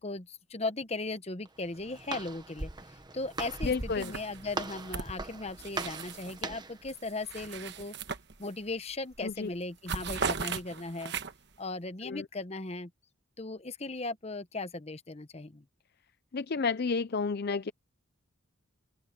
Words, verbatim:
को चुनौती कह लीजिए, जो भी कह लीजिए, ये है लोगों के लिए। तो ऐसी स्थिति बिल्कुल। में अगर हम आखिर में आपसे ये जानना चाहें कि आप किस तरह से लोगों को मोटिवेशन कैसे जी। मिले कि हाँ भाई करना ही करना है और हुँ। नियमित करना है, तो इसके लिए आप क्या संदेश देना चाहेंगी? देखिए, मैं तो यही कहूँगी ना कि